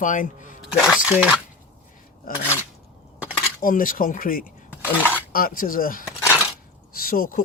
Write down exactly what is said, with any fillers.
fine. Let it stay um, on this concrete and act as a soak up